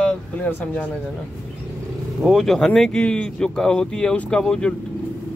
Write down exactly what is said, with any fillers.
Clear समझाना है ना। वो जो हने की जो होती है उसका वो जो